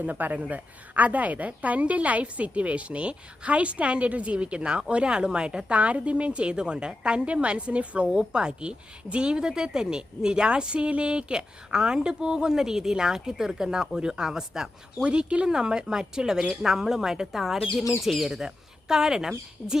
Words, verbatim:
എന്ന് പറയുന്നത്. അതായത് തൻ്റെ ലൈഫ് സിറ്റുവേഷനെ ഹൈ സ്റ്റാൻഡേർഡിൽ ജീവിക്കുന്ന ഒരാളുമായിട്ട് താരതമ്യം ചെയ്തുകൊണ്ട് തൻ്റെ മനസ്സിനെ ഫ്ലോപ്പാക്കി ജീവിതത്തെ തന്നെ നിരാശയിലേക്ക് ആണ്ടുപോകുന്ന രീതിയിലാക്കി തീർക്കുന്ന ഒരു അവസ്ഥ. ഒരിക്കലും നമ്മൾ മറ്റുള്ളവരെ നമ്മളുമായിട്ട് താരതമ്യം ചെയ്യരുത്. കാരണം